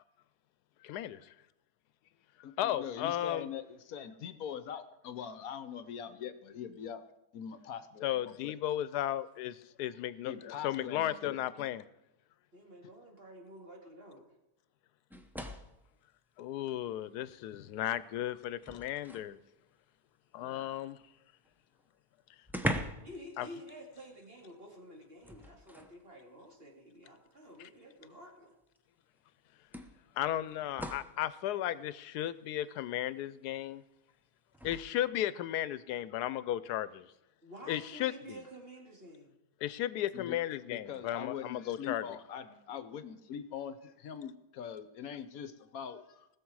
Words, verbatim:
Commanders. Oh, Look, he's um, saying that he's saying Debo is out. Oh, well, I don't know if he's out yet, but he'll be out. He might possibly. So Debo is out. Is is McLaurin? So McLaurin's still not playing. Yeah, McLaurin probably more likely out. Ooh, this is not good for the Commanders. Um, he, he, he played the game with both of them in the game. I feel like they probably lost that maybe. I don't know. Maybe that's the hard one. I don't know. I, I feel like this should be a Commanders game. It should be a Commanders game, but I'm gonna go Chargers. Why it should be. It should be a Commanders game, because but I'm, I'm gonna go Chargers. On, I I wouldn't sleep on him because it ain't just about